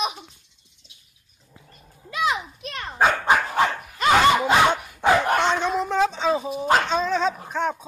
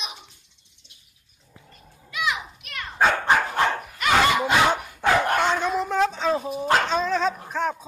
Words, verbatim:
ขมุมนะครับตอนขมุมนะครับโอ้โหเอาแล้วครับคาบ